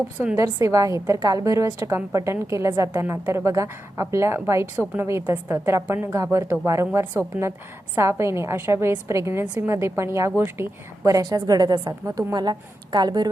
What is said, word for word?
खूप सुंदर सेवा आहे. तर कालभैरवाष्टकम पठण केलं जाताना तर बघा आपल्या वाईट स्वप्न येत असतं तर आपण घाबरतो, वारंवार स्वप्नात साप येणे, अशा वेळेस प्रेग्नन्सीमध्ये पण या गोष्टी बऱ्याचशाच घडत असतात. मग तुम्हाला कालभैरव